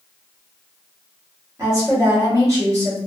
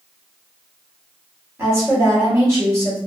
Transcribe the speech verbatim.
As for that, I made use of